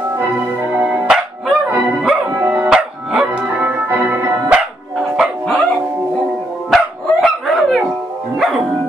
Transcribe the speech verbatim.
(no speech)